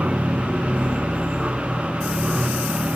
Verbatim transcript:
(no speech)